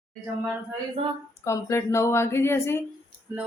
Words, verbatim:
જમવાનું થઈ ગયું કમ્પ્લીટ નવ વાગી ગયા છે. નવ